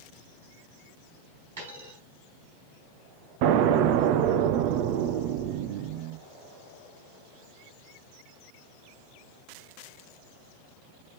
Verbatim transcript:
(no speech)